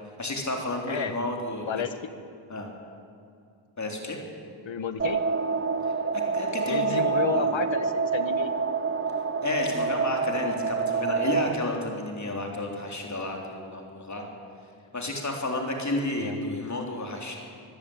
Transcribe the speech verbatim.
Achei que você tava falando pro É, irmão do. parece que. Ah, parece o quê? O irmão de quem? É, é porque tem Ele desenvolveu a um. marca desse, desse anime aí. É, desenvolveu a marca, né? Ele acaba desenvolvendo. Ele é aquela outra menininha lá, aquela outra Rashida lá, do amor lá. Mas achei que você tava falando daquele. Do irmão do Rashida.